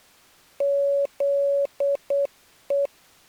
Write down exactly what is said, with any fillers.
(no speech)